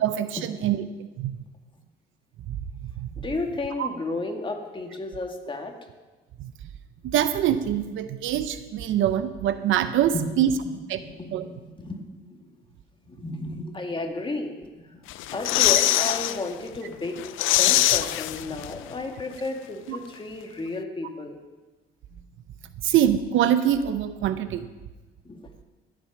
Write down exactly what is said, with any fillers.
perfection anyway. Do you think growing up teaches us that? Definitely, with age, we learn what matters peace, respect, work. I agree. Earlier, I wanted to big friend circle. Now, I prefer two to three real people. Same, quality over quantity.